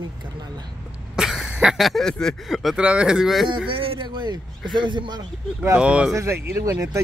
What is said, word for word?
Mi carnala. Otra vez, güey. A ver, güey. Ese me hace malo. Güey, no. Me hace reír, güey, neta.